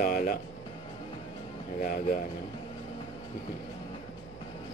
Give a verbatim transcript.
Tala. Nalaga na.